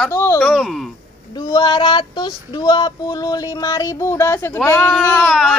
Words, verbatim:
Dua ratus dua puluh lima ribu udah segede wow. ini.